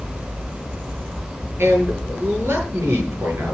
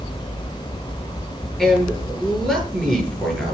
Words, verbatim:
And let me point out